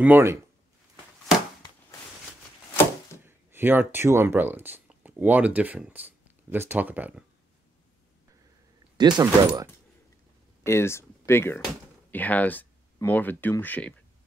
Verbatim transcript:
Good morning. Here are two umbrellas. What a difference. Let's talk about it. This umbrella is bigger. It has more of a dome shape.